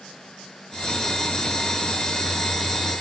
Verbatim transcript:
(no speech)